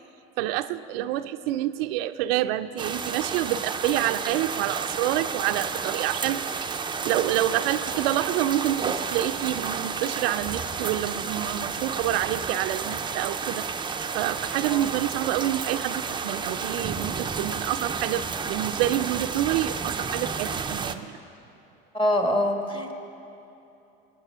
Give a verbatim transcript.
فللأسف اللي هو تحسّي إن أنتِ في غابة، أنتِ أنتِ ماشية وبتقفّلي على حالِك وعلى أسرارِك وعلى الطريق، عشان لو لو غفلتِ كده لحظة ممكن تبُصّي تلاقيكِ منتشرة على النت والّا م منشور خبر عليكِ على النت أو كده، ف فحاجة بالنسبة لي صعبة أوي مش أي حد يستحملها، ودي ممكن تكون من أصعب حاجة بالنسبة لي من وجهة نظري، أصعب حاجة في حياتي كمان يعني. آه، آه.